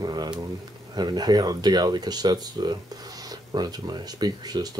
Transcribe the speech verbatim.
Uh, I don't have any, I gotta dig out the cassettes to run it to my speaker system.